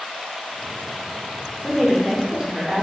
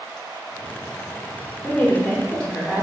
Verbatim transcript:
Okay, thanks, Mister Turner.